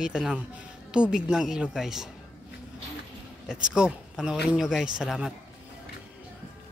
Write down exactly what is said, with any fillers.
Kita ng tubig ng ilog guys. Let's go. Panoorin nyo guys. Salamat.